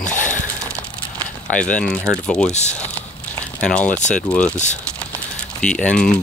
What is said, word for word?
I then heard a voice, and all it said was the end